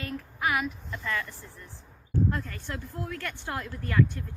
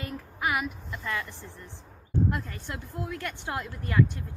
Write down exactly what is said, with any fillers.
and a pair of scissors. Okay, so before we get started with the activity,